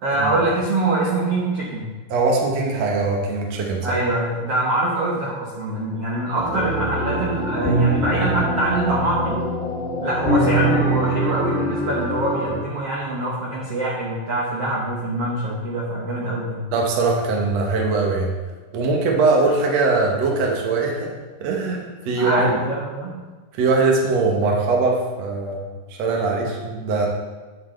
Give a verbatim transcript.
آه، هقول لك اسمه اسمه كينج تشيكن. او اسمه كينج حاجه، اه كينج تشيكن صح. ايوه ده معروف قوي في دهب اصلا، من يعني من اكتر المحلات ال- يعني بعيدا حتى عن ان طعمها حلو، لا هو سعره حلو قوي بالنسبه للي هو بيقدمه يعني، وان هو في مكان سياحي وبتاع في دهب وفي الممشى وكده، فجامد قوي بجد. ده بصراحه كان حلو قوي. وممكن بقى اقول حاجه لوكال شويه. في واحد عادي لا والله. في واحد اسمه مرحبا في آه، شارع العريش ده.